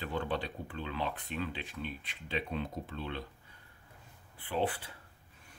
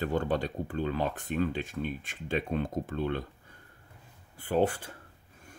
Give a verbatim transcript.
Este vorba de cuplul maxim, deci nici de cum cuplul soft.